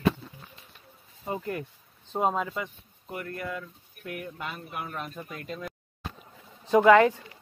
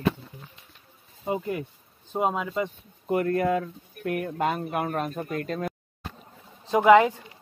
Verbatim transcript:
Okay so हमारे पास courier पे bank account transfer Paytm में। So guys